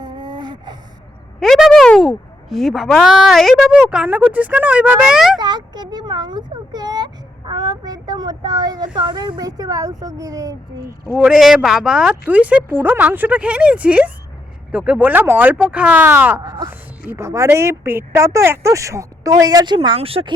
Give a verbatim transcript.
এই বাবু, এই বাবা, এই বাবু কান্না করছিস কেন ওইভাবে? এক কেজি মাংস খেয়ে আমার পেটটা মোটা হয়ে গেছে, অনেক বেশি মাংস খেয়েছি। ওরে বাবা, তুই সেই পুরো মাংসটা খেয়ে নিয়েছিস? তোকে বললাম অল্প খা। এই বাবা রে, পেটটা তো এত শক্ত হয়ে গেছে মাংস খেয়ে।